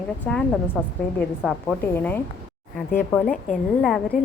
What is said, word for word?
ചാനലൊന്ന് സബ്സ്ക്രൈബ് ചെയ്ത് സപ്പോർട്ട് ചെയ്യണേ. അതേപോലെ എല്ലാവരും